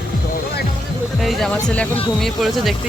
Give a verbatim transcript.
এই যে আমার ছেলে এখন ঘুমিয়ে পড়েছে দেখতে